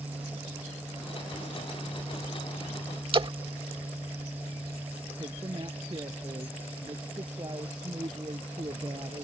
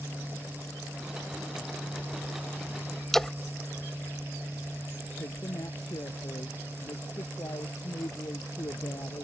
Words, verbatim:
Take the mat carefully, mix the flour smoothly to a batter